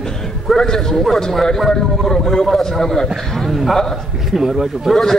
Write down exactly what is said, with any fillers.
kwete sungwa timwari mwari ngoro moyo pasi na mwari ah mwari wacho yote